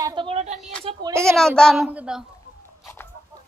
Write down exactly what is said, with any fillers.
এত বড়টা নিয়েছো পড়ে এই যে নাও দাও আমাকে দাও